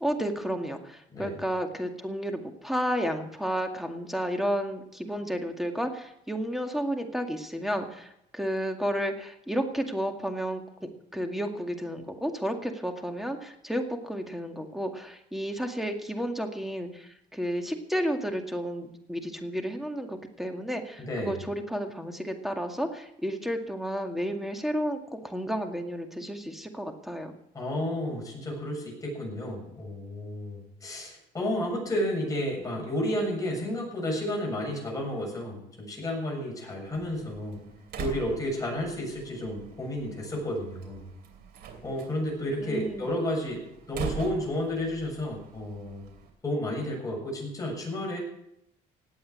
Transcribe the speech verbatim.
어 네 그럼요. 네. 그러니까 그 종류를 뭐 파, 양파, 감자 이런 기본 재료들과 육류, 소분이 딱 있으면 그거를 이렇게 조합하면 국 그 미역국이 되는 거고 저렇게 조합하면 제육볶음이 되는 거고 이 사실 기본적인 그 식재료들을 좀 미리 준비를 해 놓는 거기 때문에 그걸 네. 조립하는 방식에 따라서 일 주일 동안 매일매일 새로운 꼭 건강한 메뉴를 드실 수 있을 것 같아요. 어 진짜 그럴 수 있겠군요. 어. 어 아무튼 이게 막 요리하는 게 생각보다 시간을 많이 잡아먹어서 좀 시간 관리 잘하면서 요리를 어떻게 잘할 수 있을지 좀 고민이 됐었거든요. 어 그런데 또 이렇게 음. 여러 가지 너무 좋은 조언들 해 주셔서 어 도움 많이 될 것 같고 진짜 주말에